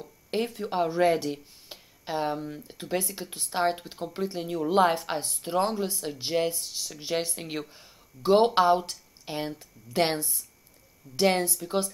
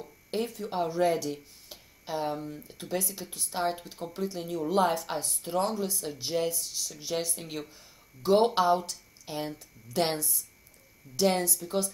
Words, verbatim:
if you are ready um, to basically to start with completely new life, I strongly suggest suggesting you go out and dance. Dance, because